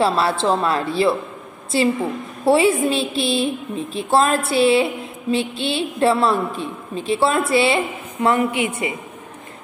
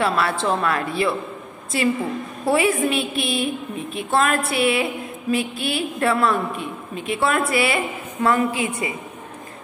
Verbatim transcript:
તમાચો માર્યો. ચીંપુ. Who is Mickey? Mickey કોણ છે? Mickey the monkey. મિકી કોણ છે? મંકી છે.